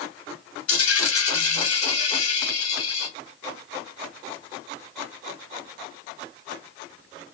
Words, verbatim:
(no speech)